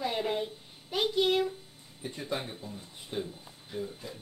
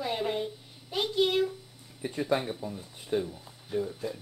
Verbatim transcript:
Anyway, thank you. Get your thing up on the stool. Do it.